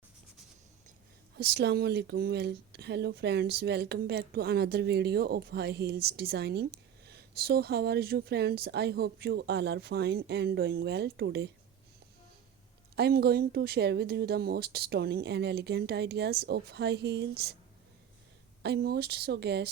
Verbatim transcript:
Assalamu alaikum. Well, hello friends, welcome back to another video of high heels designing. So how are you friends? I hope you all are fine and doing well today. I am going to share with you the most stunning and elegant ideas of high heels. I most so guess